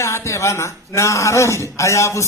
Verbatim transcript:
Ate bana na arabi ayabu